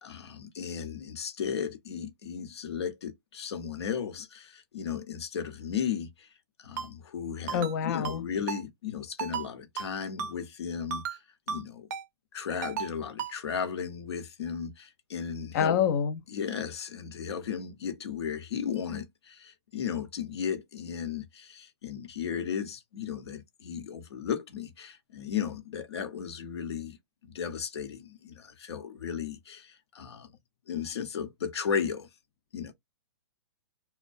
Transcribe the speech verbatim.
um, and instead he, he selected someone else, you know, instead of me, um, who had, Oh, you know, wow. really, you know, spent a lot of time with him, you know, tra- did a lot of traveling with him and help, Oh, yes, and to help him get to where he wanted, you know, to get in. And here it is, you know, that he overlooked me. And, you know, that, that was really devastating. You know, I felt really, um, in the sense of betrayal, you know.